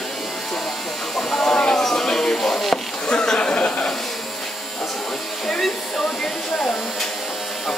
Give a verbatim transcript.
It was so good as well.